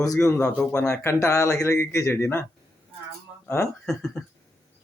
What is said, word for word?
रोज घेऊन जातो पण कंटाळा आला की लगेच खिचडी ना.